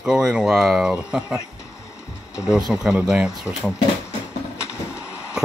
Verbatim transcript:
Going wild. They're doing some kind of dance or something.